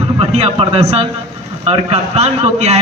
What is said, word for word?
बढ़िया प्रदर्शन और कप्तान को क्या है